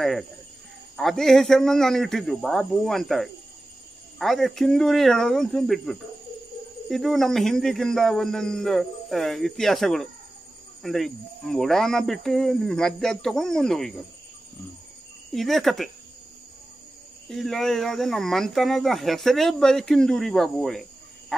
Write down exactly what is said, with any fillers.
ಹೇಳ್ತಾರೆ. ಅದೇ ಹೆಸರನ್ನ ನನಗೆ ಇಟ್ಟಿದ್ದು ಬಾಬು ಅಂತ. ಆದರೆ ಕಿಂದೂರಿ ಹೇಳೋದನ್ನು ತುಂಬ ಬಿಟ್ಬಿಟ್ರು. ಇದು ನಮ್ಮ ಹಿಂದಿಗಿಂದ ಒಂದೊಂದು ಇತಿಹಾಸಗಳು ಅಂದರೆ ಬುಡಾನ ಬಿಟ್ಟು ಮಧ್ಯ ತೊಗೊಂಡು ಮುಂದೆ ಹೋಗೋದು ಇದೇ ಕತೆ. ಇಲ್ಲ ಯಾವುದೇ ನಮ್ಮ ಮಂತನದ ಹೆಸರೇ ಬರೀ ಕಿಂದೂರಿ ಬಾಬು ಒಳ್ಳೆ.